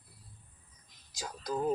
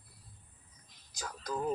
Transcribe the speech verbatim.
যাও তো।